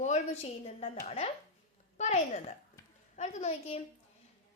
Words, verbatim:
Evolve ചെയ്യുന്നുണ്ടെന്നാണ് പറയുന്നത്. അടുത്ത് നോക്കിയേ,